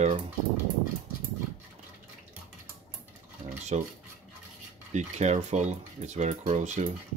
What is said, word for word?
Uh, so be careful, it's very corrosive.